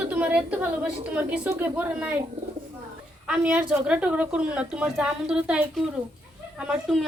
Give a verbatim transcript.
তোমার এত ভালোবাসি, তোমার কি চোখে পড়ে নাই? আমি আর ঝগড়া টগড়া করবো না, তোমার যা মন ধরে তাই করো। আমার তুমি